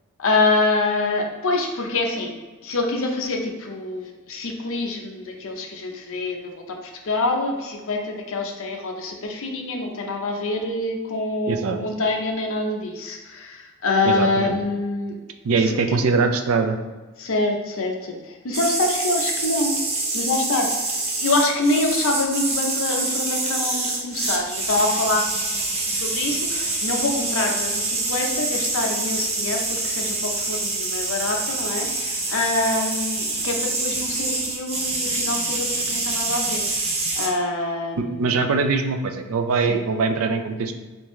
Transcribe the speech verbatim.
Ah, pois, porque é assim, se ele quiser fazer tipo ciclismo daqueles que a gente vê na Volta a Portugal, a bicicleta daquelas que têm a roda super fininha, não tem nada a ver com Exato, montanha nem nada disso. exatamente. Ahm, E é isso se que é ele qui- considerado estrada. Certo, certo, certo. Mas sabes, sabes que eu acho que não. Mas lá está. Eu acho que nem eles sabem muito bem para, para onde é que vão começar. Eu estava a falar sobre isso. Não vou comprar uma bicicleta, gastar imenso dinheiro, porque seja para o que for, não é barata, não é? Ahm, que é para depois não ser aquilo e afinal ser outra que não tem nada a ver. Mas já Ahm, agora diz-me uma coisa, ele vai, ele vai entrar em competições